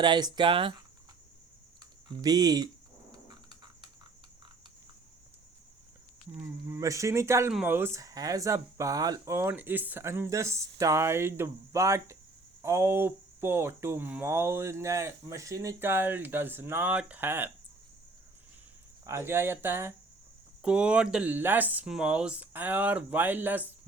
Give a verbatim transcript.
है इसका B mechanical mouse has a ball on its underside but automechanical does not have। आगे आ जाता है cordless mouse और wireless